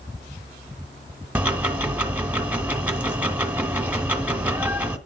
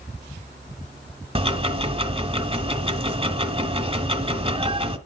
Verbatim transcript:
(no speech)